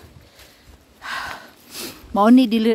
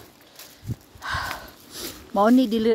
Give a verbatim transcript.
Mao ni dili